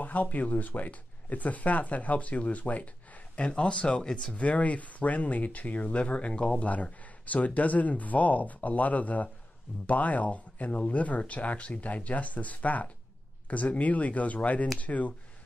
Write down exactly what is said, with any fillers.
help you lose weight. It's a fat that helps you lose weight. And also, it's very friendly to your liver and gallbladder. So it doesn't involve a lot of the bile in the liver to actually digest this fat, because it immediately goes right into